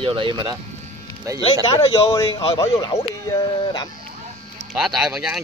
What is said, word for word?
Vô là im rồi đó. Lấy gì? Lấy cá đó vô đi, hồi bỏ vô lẩu đi Đậm. Quá trời bạn ăn